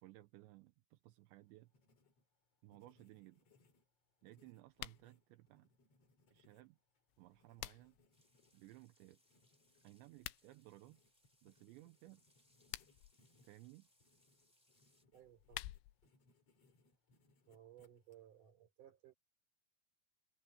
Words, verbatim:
كلية وكده تختص بالحاجات ديت. الموضوع شدني جدا، لقيت إن أصلا تلات أرباع الشباب في مرحلة معينة بيجيلهم اكتئاب. أي نعم الاكتئاب درجات، بس بيجيلهم اكتئاب، فاهمني؟ ايوه فاهم. هو انت تلات